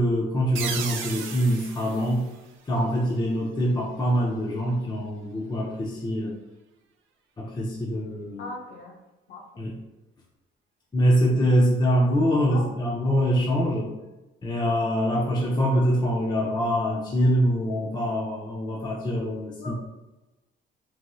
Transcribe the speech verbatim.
Euh, quand tu vas commencer le film, il sera bon, car en fait il est noté par pas mal de gens qui ont beaucoup apprécié, apprécié le... Ah ok, wow. Oui. Mais c'était, c'était un beau, c'était un beau échange, et euh, la prochaine fois peut-être on regardera un film ou on va, on va partir au cinéma.